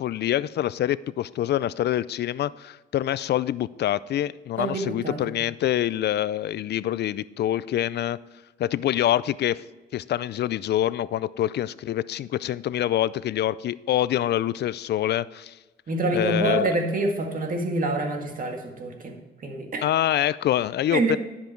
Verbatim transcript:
follia, che è stata la serie più costosa nella storia del cinema. Per me soldi buttati, non hanno seguito per Veramente. niente il, il libro di, di Tolkien, è tipo gli orchi che, che stanno in giro di giorno, quando Tolkien scrive cinquecentomila volte che gli orchi odiano la luce del sole. Mi trovi con Eh, Borde perché io ho fatto una tesi di laurea magistrale su Tolkien, quindi... ah, ecco, eh, io pe- quindi